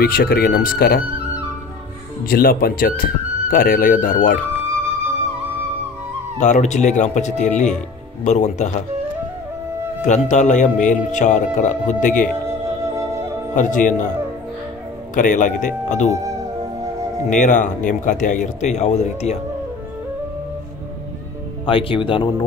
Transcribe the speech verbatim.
ವೀಕ್ಷಕರಿಗೆ ನಮಸ್ಕಾರ. ಜಿಲ್ಲಾ ಪಂಚಾಯತ್ ಕಾರ್ಯಾಲಯ ಧಾರವಾಡ ಧಾರವಾಡ ಜಿಲ್ಲೆ ಗ್ರಾಮ ಪಂಚಾಯತಿಯಲ್ಲಿ ಬರುವಂತಹ ಗ್ರಂಥಾಲಯ ಮೇಲ್ವಿಚಾರಕರ ಹುದ್ದೆಗೆ ಅರ್ಜಿಯನ್ನು ಕರೆಯಲಾಗಿದೆ. ಅದು ನೇರ ನೇಮಕಾತಿಯಾಗಿರುತ್ತೆ. ಯಾವುದೇ ರೀತಿಯ ಆಯ್ಕೆ ವಿಧಾನವನ್ನು